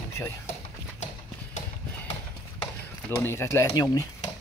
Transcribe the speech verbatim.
Let me show you. Doon eh, kahit lahat nyo ni.